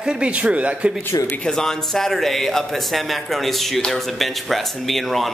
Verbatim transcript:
Could be true, that could be true, because on Saturday up at Sam Macaroni's shoot there was a bench press and me and Ron